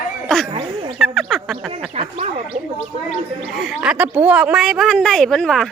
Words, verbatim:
อาตะปูออกไหมบ่ทันได้เพิ่นว่า